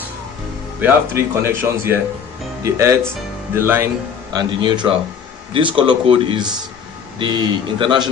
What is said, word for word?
We have three connections here: the earth, the line, and the neutral. This color code is the international